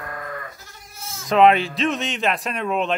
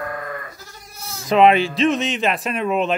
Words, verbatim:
So I do leave that center roll like